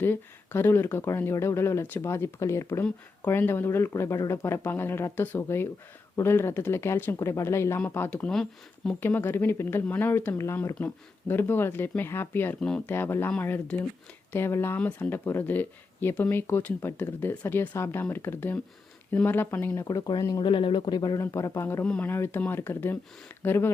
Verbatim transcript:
போது கருவில் இருக்க குழந்தையோட உடல் வளர்ச்சி பாதிப்புகள் ஏற்படும். குழந்தை வந்து உடல் குறைபாடோட பிறப்பாங்க. அதனால் ரத்த சோகை, உடல் ரத்தத்தில் கால்சியம் குறைபாடெல்லாம் இல்லாமல் பார்த்துக்கணும். முக்கியமாக கர்ப்பிணி பெண்கள் மன அழுத்தம் இல்லாமல் இருக்கணும். கர்ப்ப காலத்தில் எப்பவுமே ஹாப்பியாக இருக்கணும். தேவையில்லாமல் அழறது, தேவையில்லாமல் சண்டை போடுறது, எப்பவுமே கோச்சின் படுத்துக்கிறது, சரியாக சாப்பிடாமல் இருக்கிறது, இது மாதிரிலாம் பண்ணிங்கன்னா கூட குழந்தைங்க உடல் அளவில் குறைபாடுடன் பிறப்பாங்க. ரொம்ப மன அழுத்தமாக இருக்கிறது, கர்ப்ப